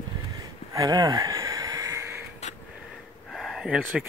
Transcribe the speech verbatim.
Ada Elsa